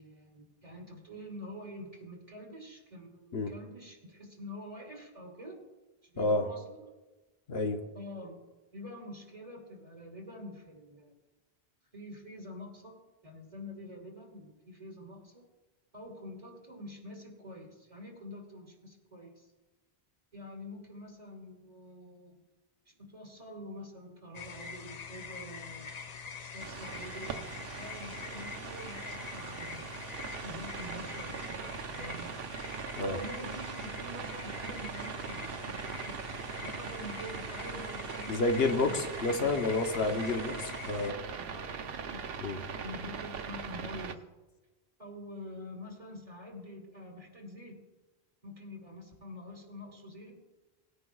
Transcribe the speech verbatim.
يعني انت بتقول ان هو يمكن متكلبش، كان مم. متكلبش بتحس ان هو واقف او كده، مش بيقوم اه. اصلا. ايوه. اه، دي بقى مشكلة بتبقى غالبا في ال... في فيزا ناقصة. يعني الزنة دي غالبا في فيزا ناقصة، او كوندكتور مش ماسك كويس. يعني ايه كوندكتور مش ماسك كويس؟ يعني ممكن مثلا آه، مش متوصل له مثلا كهرباء عادي، محتاجة سلك عادي، أو يعني أي مثلا أماكن ناشفة كده أو كده. اه. فممكن عشان يكون ماسك معايا ممكن يحتاج يحتاج الفولت عالية ويكون زي جير بوكس مثلا، لو وصل عليه جير بوكس اه. مم. الجير بوكس ممكن بايظ. أو آه، مثلا ساعات بيبقى محتاج زيت، ممكن يبقى مثلا ناقصه ناقصه زيت.